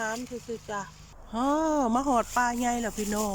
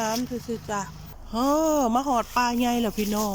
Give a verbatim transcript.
น้ำคือจ้ะฮ่อมาหอดปลาใหญ่แล้วพี่น้อง